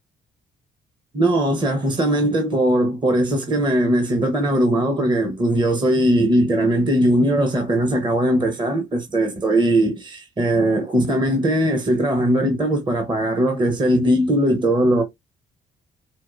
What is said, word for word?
No, o sea, justamente por, por eso es que me, me siento tan abrumado, porque pues yo soy literalmente junior, o sea, apenas acabo de empezar, este, estoy, eh, justamente estoy trabajando ahorita pues para pagar lo que es el título y todo lo